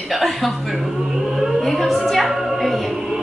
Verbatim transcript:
Då, jag får ro. Here comes the jar. Over here.